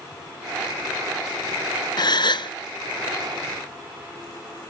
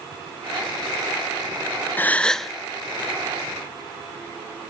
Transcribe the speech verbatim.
(no speech)